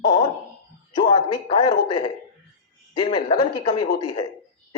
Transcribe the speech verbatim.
और जो आदमी कायर होते हैं, जिनमें लगन की कमी होती है,